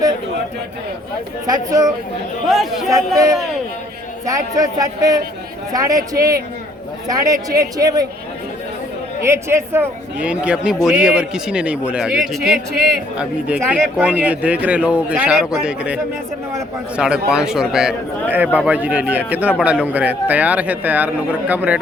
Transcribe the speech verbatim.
सात सौ सत्तर सात सौ सत्तर साढ़े छः साढ़े छः छः भाई ये छः सौ। ये इनकी अपनी बोली है पर किसी ने नहीं बोला आगे, ठीक है। अभी देखिए कौन ये देख रहे लोगों के इशारों को देख रहे। साढ़े पाँच सौ रुपये ए बाबा जी ने लिया। कितना बड़ा लुंगर है, तैयार है तैयार लुंगर, कम रेट